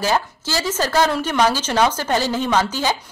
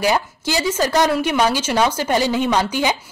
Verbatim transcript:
गया कि यदि सरकार उनकी मांगे चुनाव से पहले नहीं मानती है